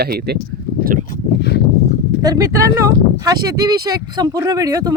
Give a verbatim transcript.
आहे इथे. चलो तर मित्रांनो, हा शेतीविषयक संपूर्ण व्हिडिओ तुम्हाला